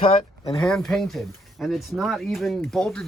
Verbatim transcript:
cut and hand painted, and it's not even bolted